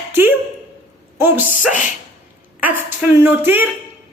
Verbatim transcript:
actief op zich. Het noteer